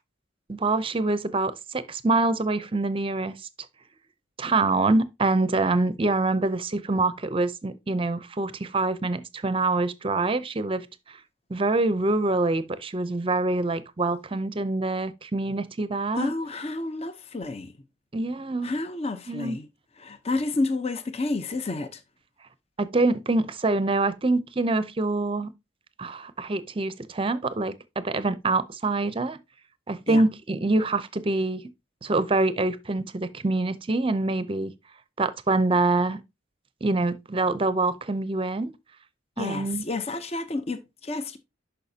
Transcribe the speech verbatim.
while she was about six miles away from the nearest town. And um, yeah, I remember the supermarket was, you know, forty-five minutes to an hour's drive. She lived very rurally, but she was very like welcomed in the community there. Oh, how lovely. Yeah. How lovely. Yeah. That isn't always the case, is it? I don't think so, no. I think, you know, if you're, I hate to use the term, but like a bit of an outsider, I think yeah. you have to be sort of very open to the community, and maybe that's when they're, you know, they'll they'll welcome you in. Yes, um, yes. Actually, I think you, yes,